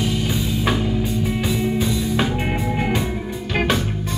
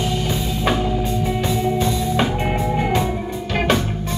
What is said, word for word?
(no speech)